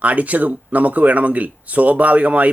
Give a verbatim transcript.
അടിച്ചതും നമുക്ക് വേണമെങ്കിൽ സ്വാഭാവികമായി